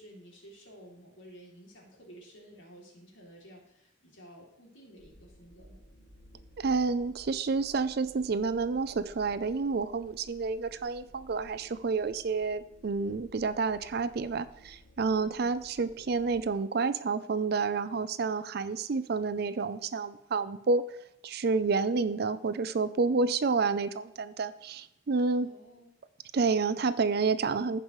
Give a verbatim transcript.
是你是受某个人影响特别深，然后形成了这样比较固定的一个风格呢？嗯，其实算是自己慢慢摸索出来的，因为我和母亲的一个穿衣风格还是会有一些，嗯，比较大的差别吧。然后她是偏那种乖巧风的，然后像韩系风的那种，像嗯波就是圆领的，或者说波波袖啊那种等等。嗯，哦。对，然后她本人也长得很